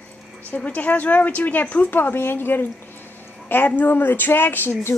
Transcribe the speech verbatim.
It's like, what the hell's wrong with you in that poop ball, man? You got an abnormal attraction to